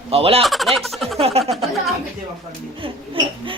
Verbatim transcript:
Oh, wala. Next.